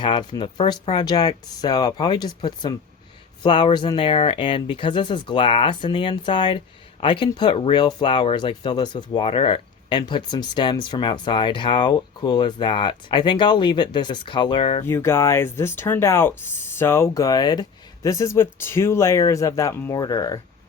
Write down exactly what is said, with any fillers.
had from the first project. So I'll probably just put some flowers in there, and because this is glass in the inside, I can put real flowers, like fill this with water and put some stems from outside. How cool is that? I think I'll leave it this, this color. You guys, this turned out so good. This is with two layers of that mortar.